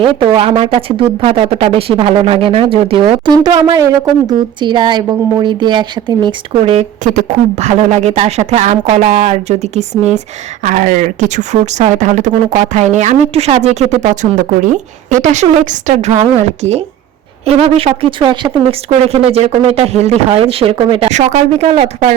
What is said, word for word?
তো আমার কাছে দুধ ভাত অতটা বেশি ভালো লাগে না যদিও, কিন্তু আমার এরকম দুধ চিরা এবং মুড়ি দিয়ে একসাথে মিক্সড করে খেতে খুব ভালো লাগে। তার সাথে আম কলা আর যদি কিশমিশ আর কিছু ফ্রুটস হয় তাহলে তো কোনো কথাই নেই। আমি একটু সাজিয়ে খেতে পছন্দ করি, এটা আসলে এক্সট্রা ঢং আর কি। এভাবে সবকিছু একসাথে মিক্সড করে খেলে যেরকম এটা হেলদি হয় সেরকম এটা সকাল বিকাল অথবা